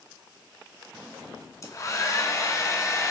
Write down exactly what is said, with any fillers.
(no speech)